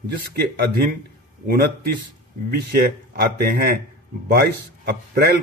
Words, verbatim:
जिसके अधीन उनतीस विषय आते हैं। बाईस अप्रैल